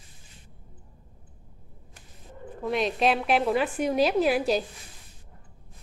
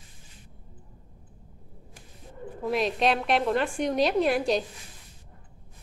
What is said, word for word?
Con này kem kem của nó siêu nét nha anh chị.